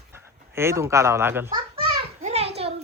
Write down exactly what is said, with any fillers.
हे इथून काढावं लागल.